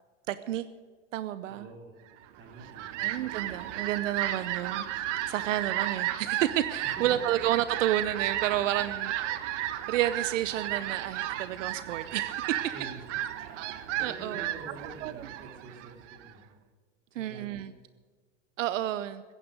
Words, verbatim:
technique, tama ba? Oo, tama, tama. Ay, ang ganda. Ang ganda naman nun. Sa'kin ano lang, eh, wala talaga akong natutunan, eh, pero parang realization lang na, "Ay, hindi talaga ako sporty." Mm. Oo, Pero maganda tapos naman yung ano nag-exercise ka naman. Mm. Oo.